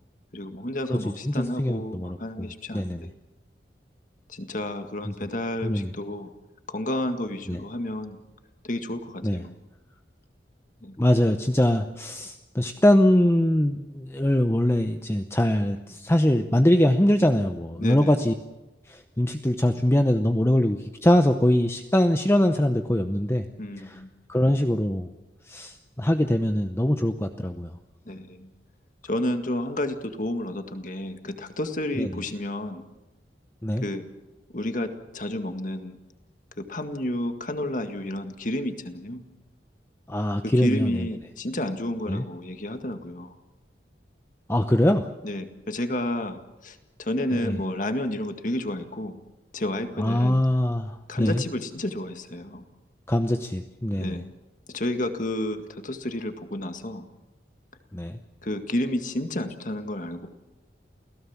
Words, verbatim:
그리고 뭐 혼자서 그치. 뭐 진짜 스트레스인 것도 식단하고 하는 게 많고. 쉽지 않은데 네네네. 진짜 그런 그래서 배달 네. 음식도 건강한 거 위주로 네. 하면 되게 좋을 것 같아요. 네. 네. 맞아요. 진짜 식단을 원래 이제 잘 사실 만들기가 힘들잖아요. 뭐 여러 네네. 가지 음식들 잘 준비하는데도 너무 오래 걸리고 귀찮아서 거의 식단 실현하는 사람들 거의 없는데 음. 그런 식으로 하게 되면은 너무 좋을 것 같더라고요. 네. 저는 좀 한 가지 또 도움을 얻었던 게 그 닥터스리 네네. 보시면 네. 그 우리가 자주 먹는 그 팜유, 카놀라유 이런 기름이 있잖아요. 아 그 기름이요. 기름이 네네네. 진짜 안 좋은 네. 거라고 얘기하더라고요. 아 그래요? 네. 제가 전에는 네. 뭐 라면 이런 거 되게 좋아했고 제 와이프는 아 네. 감자칩을 진짜 좋아했어요. 감자칩. 네. 네네. 저희가 그 닥터스리를 보고 나서 네. 그 기름이 진짜 안 좋다는 걸 알고